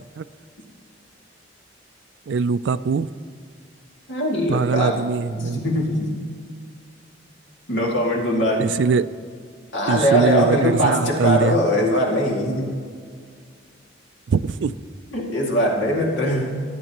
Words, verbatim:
ए Lukaku पागल आदमी है, नो कमेंट दूंगा, इसीलिए इसीलिए मैंने पास निकाल दिया। इस बार नहीं, इस बार नहीं मित्र।